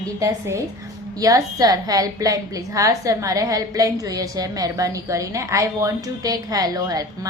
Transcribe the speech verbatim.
Gita says yes sir helpline please. હા sir મારે helpline જોઈએ છે મહેરબાની કરીને. I want to take hello help.